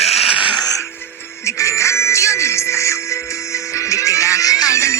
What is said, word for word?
늑대가 뛰어내렸어요. 늑대가 빨간